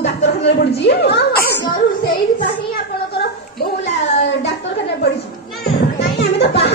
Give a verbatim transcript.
डाक्तरखाना पड़ी हां जरूर से आपनकर बहु डाक्तरखाना पड़ी नहीं हमें तो